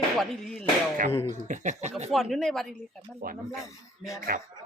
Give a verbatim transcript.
วัดอีหลีแล้วกับฟ้อนอยู่ในวัดอีหลีกันมันน้ำลายแม่นครับ